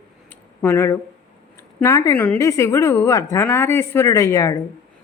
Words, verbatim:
మునులు. నాటి నుండి శివుడు అర్ధనారీశ్వరుడయ్యాడు.